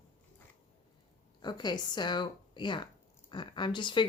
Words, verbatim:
Okay, so yeah, I, I'm just figuring